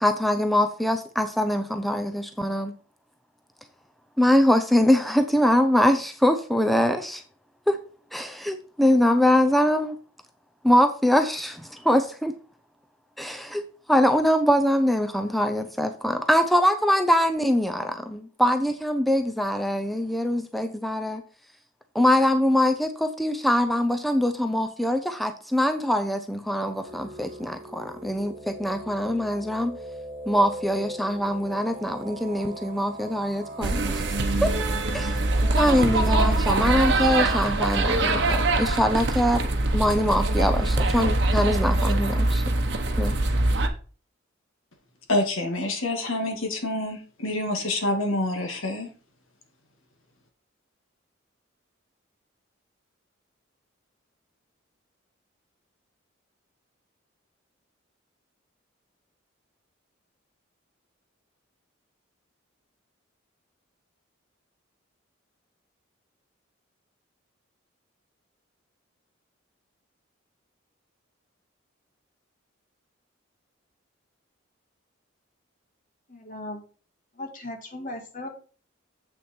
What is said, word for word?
حتی اگه مافیاست اصلا نمیخوام تارگتش کنم. من حسین نعمتی برام مشکوک بودش. نمیدونم به نظرم مافیاش شد حسین. حالا اونم بازم نمیخوام تارگت صرف کنم. اتابک رو من در نمیارم، باید یکم بگذره، یه, یه روز بگذره. اومدم رو مارکت گفتی شهروند باشم دوتا مافیا رو که حتما تارگت میکنم، گفتم فکر نکنم، یعنی فکر نکنم منظورم مافیا یا شهروند بودنت نبود، این که نمیتونی مافیا تارگت کنی. همین دیگه بچه‌ها، منم که شهروندم دیگه، انشالله که مانی مافیا باشه چون هنوز نفهمیدم چیه. اوکی، مرسی از همگیتون. میریم واسه شب معارفه. سلام. آقا چتروم بسته